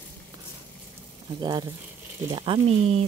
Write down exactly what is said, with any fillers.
agar tidak amis.